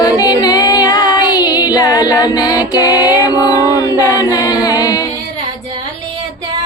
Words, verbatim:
दिन आई लालन के मुंडन है।